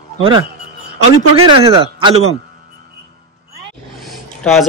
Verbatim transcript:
हो र अघि पकाइराखेको त आलु बम ताजा